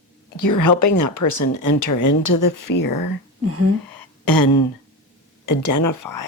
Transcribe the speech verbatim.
you're helping that person enter into the fear mm-hmm. and identify